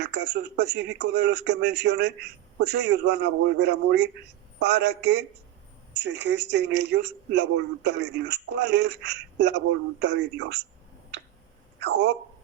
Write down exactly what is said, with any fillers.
el caso específico de los que mencioné, pues ellos van a volver a morir para que se geste en ellos la voluntad de Dios. ¿Cuál es la voluntad de Dios? Job